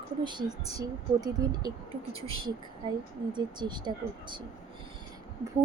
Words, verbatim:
এখনও শিখছি, প্রতিদিন একটু কিছু শেখাই, নিজের চেষ্টা করছি।